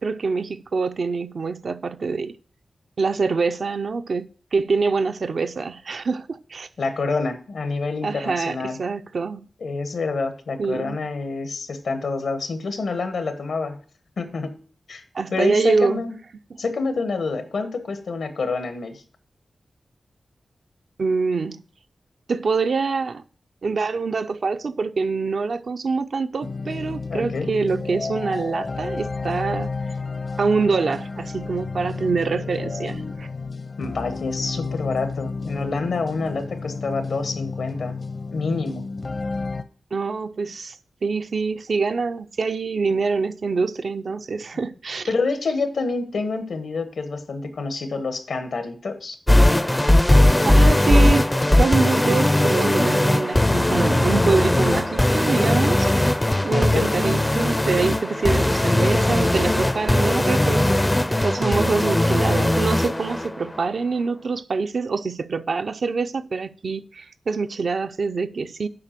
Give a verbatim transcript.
Creo que México tiene como esta parte de la cerveza, ¿no? Que, que tiene buena cerveza. La Corona a nivel Ajá, internacional. exacto. Es verdad, la Y Corona es, está en todos lados. Incluso en Holanda la tomaba. hasta Pero y allá llegó. sácame, sácame de una duda. ¿Cuánto cuesta una Corona en México? Mm, te podría dar un dato falso porque no la consumo tanto, pero creo Ok. que lo que es una lata está a un dólar, así como para tener referencia. Vaya, es súper barato. En Holanda una lata costaba dos cincuenta mínimo. No, pues sí, sí, sí gana, sí hay dinero en esta industria, entonces. Pero de hecho ya también tengo entendido que es bastante conocido los cantaritos. Ah, sí, básicamente es eh, un pueblito mágico, digamos, un cantarito, de ahí te sirven tu cerveza y te la preparan, no recuerdo los famosos originales. No sé cómo se preparen en otros países o si se prepara la cerveza, pero aquí las micheladas es de que sí,